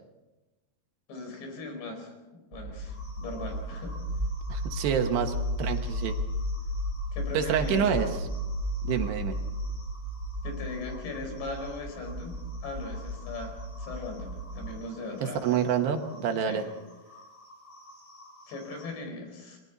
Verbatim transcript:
Pues es que sí es más, bueno, normal. Sí, es más tranqui, sí. ¿Qué Pues tranqui no preferirías? es. Dime, dime. ¿Que te digan que eres malo besando? Ah, no, ese está, está random. Cambiemos de ¿Está otra. muy random? Dale, Sí. dale. ¿Qué preferirías?